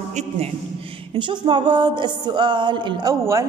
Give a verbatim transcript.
اثنين. نشوف مع بعض السؤال الأول